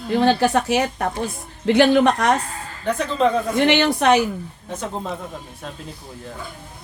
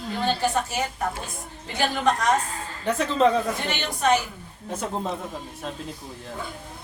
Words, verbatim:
Yung nagkasakit, tapos biglang lumakas. Nasa Gumaca kasi. Yun na yung sign. Nasa Gumaca kami, sabi ni Kuya.